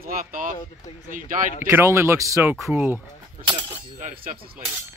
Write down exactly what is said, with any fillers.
Lopped off. You died. It can only look so cool. For sepsis. Died of sepsis later.